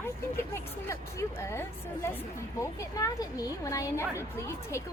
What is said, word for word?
I think it makes me look cuter, so less people get mad at me when I inevitably take a